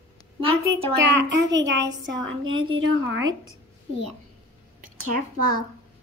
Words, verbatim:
Next one. Okay, guys, so I'm gonna do the heart. Yeah. Be careful.